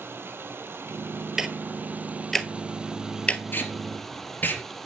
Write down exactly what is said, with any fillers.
(no speech)